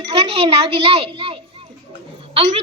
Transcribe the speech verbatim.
पण हे नाव दिलंय अमृत